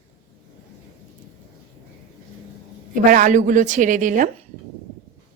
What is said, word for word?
এবার আলুগুলো ছেড়ে দিলাম।